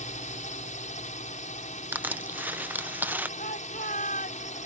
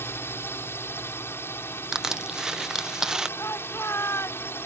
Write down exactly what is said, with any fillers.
(no speech)